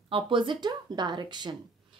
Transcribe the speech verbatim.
opposite direction.